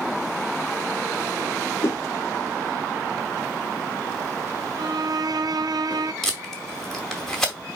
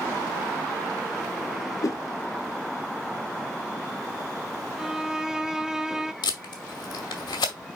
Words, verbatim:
(no speech)